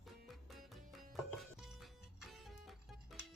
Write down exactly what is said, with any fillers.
(no speech)